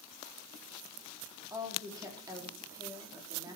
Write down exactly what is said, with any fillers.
all you kept Ellen's tail of the